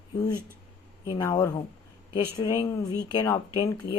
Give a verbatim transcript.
used in our home. Testosterone we can obtain clear